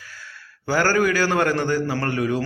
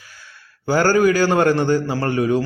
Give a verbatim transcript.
വേറൊരു വീഡിയോ എന്ന് പറയുന്നത് നമ്മൾ ലുലു